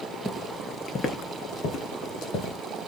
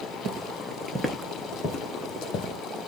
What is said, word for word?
(no speech)